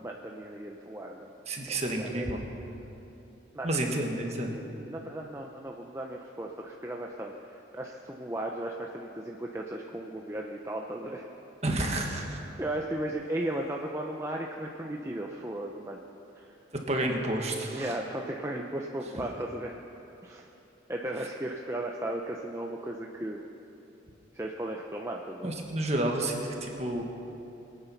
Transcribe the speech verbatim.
também iria soar. Sinto que isso é incrível. Não, mas entendo, entendo. Na verdade, não, não, não vou mudar a minha resposta. Respirar bastante. Acho que se tu voares, acho que vais ter muitas implicações com o governo e tal, estás a ver? Eu acho que imagina, ei, ela estava lá no mar e foi permitido. Ele foda, mano. Eu paguei imposto. Yeah, só tem que pagar imposto para o pato, estás a ver? Então acho que ia respirar bastante, que assim não é uma coisa que já eles podem reclamar, estás a ver? Mas tipo, no geral, eu sinto que tipo.